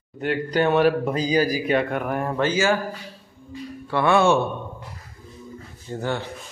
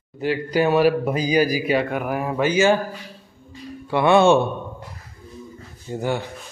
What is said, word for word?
देखते हैं हमारे भैया जी क्या कर रहे हैं। भैया कहाँ हो? इधर।